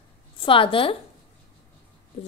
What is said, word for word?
father